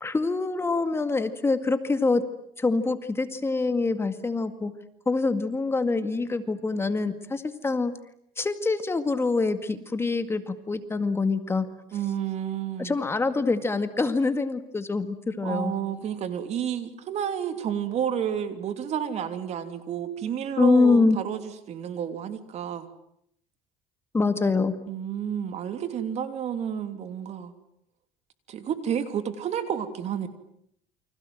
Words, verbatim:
그러면은 애초에 그렇게 해서 정보 비대칭이 발생하고 거기서 누군가는 이익을 보고 나는 사실상 실질적으로의 비 불이익을 받고 있다는 거니까 아 음. 좀 알아도 되지 않을까 하는 생각도 좀 들어요. 어 그니깐요. 이 하나의 정보를 모든 사람이 아는 게 아니고 비밀로 음. 다뤄질 수도 있는 거고 하니까. 맞아요. 음 알게 된다면은 뭔가 되 그거 되게 그것도 편할 것 같긴 하네요.